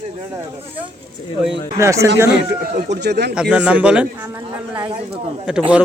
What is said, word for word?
আপনি আসছেন কেন? আপনার নাম বলেন। আমার নাম লাইজু বেগম। একটু বড়